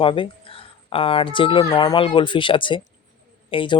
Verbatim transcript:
পাবে আর যেগুলো normal goldfish আছে এই